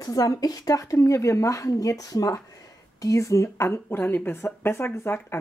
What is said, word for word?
Zusammen, ich dachte mir, wir machen jetzt mal diesen an, oder nee, besser, besser gesagt an